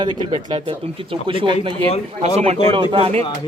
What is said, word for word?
देखील भेटलाय तर तुमची चौकशी होत नाहीये असं म्हणलं होतं आणि